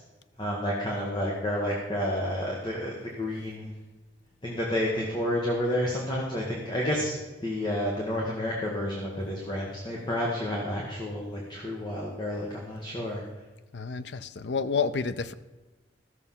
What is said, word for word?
Um, that kind of uh, garlic, uh, the the green thing that they they forage over there sometimes. I think I guess the uh, the North America version of it is ramps. Maybe perhaps you have actual like true wild garlic. I'm not sure. Uh, interesting. What what will be the different?